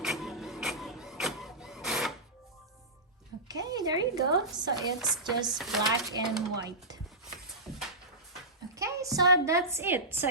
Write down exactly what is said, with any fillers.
Okay, there you go. So it's just black and white. Okay, so that's it. So